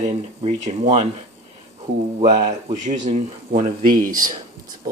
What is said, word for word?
in Region one who uh, was using one of these. It's